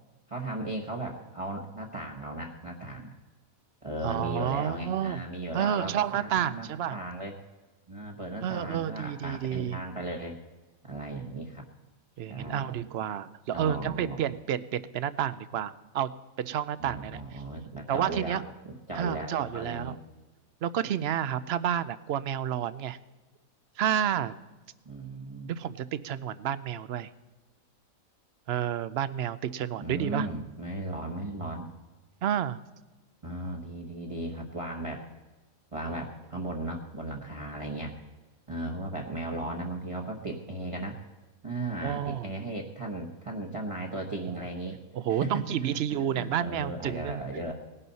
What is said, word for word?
เขาทำเองเขาแบบเอาหน้าต่างเรานะหน้าต่างเอออ๋อมีอยู่แล้วไงอ่ามีอยู่เออแล้วเราก็ช่องหน้าต่างใช่ป่ะทางเลยอ่าเปิดหน้าเออต่างก็เออดีดีดีตัดเป็นทางไปเลยอะไรอย่างนี้ครับเออใช่งั้นเอาดีกว่าแล้วอ๋อเอองั้นไปเปลี่ยนเปลี่ยนเปลี่ยนเป็นหน้าต่างดีกว่าเอาเป็นช่องหน้าต่างเนี่ยแหละอ๋อแบบแต่เจาะอยู่แล้วว่าทีเนี้ยเจาะอยู่แล้วถ้าเจาะอยู่แล้วแล้วก็ทีเนี้ยครับถ้าบ้านอ่ะกลัวแมวร้อนไงถ้าอืหรือผมมจะติดฉนวนบ้านแมวด้วยเออบ้านแมวติดฉนวนอืด้วยดีป่ะมไม่ร้อนไม่ร้อนอ่าอ๋อดีดีดีครับวางแบบวางแบบข้างบนเนาะบนหลังคาอะไรเงี้ยเออเพราะว่าแบบแมวร้อนนะบางทีเขาก็ติดแอร์กันนะอ่าโอ้ติดแอร์ให้ท่านท่านเจ้านายตัวจริงอะไรอย่างนี้ โอ้โหต้องกี่ บี ที ยู เนี่ยบ้านเออแมวจึงอาจจะเรื่องเยอะ